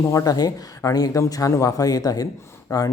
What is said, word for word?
hot आहे आणि एकदम छान वाफा येत आहेत आणि